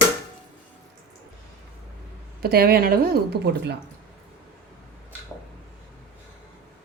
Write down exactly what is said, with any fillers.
இப்போ தேவையான அளவு உப்பு போட்டுக்கலாம்.